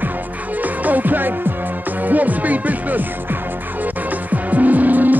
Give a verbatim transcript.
Okay, Warp Speed Business.